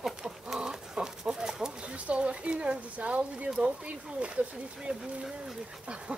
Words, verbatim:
Juist alweer iemand dezelfde die het ook even tussen die twee bomen in.